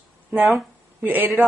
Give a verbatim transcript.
No? You ate it all?